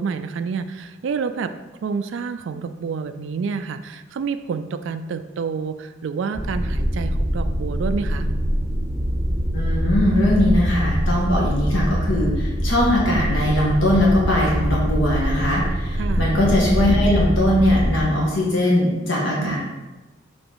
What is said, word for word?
ใหม่นะคะเนี่ยเอ๊ะแล้วแบบโครงสร้างของดอกบัวแบบนี้เนี่ยค่ะเขามีผลต่อการเติบโตหรือว่าการหายใจของดอกบัวด้วยไหมคะอืมเรื่องนี้นะคะต้องบอกอย่างนี้ค่ะก็คือช่องอากาศในลำต้นแล้วก็ปลายของดอกบัวนะคะมันค่ะก็จะช่วยให้ลำต้นเนี่ยนำออกซิเจนจากอากาศ